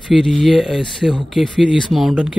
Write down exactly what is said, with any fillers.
फिर ये ऐसे होके फिर इस माउंटेन के